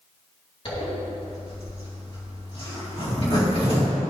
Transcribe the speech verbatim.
(no speech)